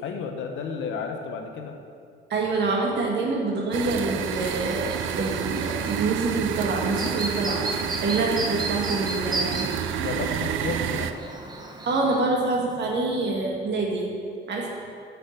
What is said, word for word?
أيوه، ده ده اللي عرفته بعد كده. أيوه، لو عملتها جامد بتغيّر ال ال الميوزك اللي طالعة الموسيقى اللي طالعة، اللحن بتاعة ال جرّبتِ تطبخي؟ آه، أنا باعرف أعزف عليه بلادي، عارفه؟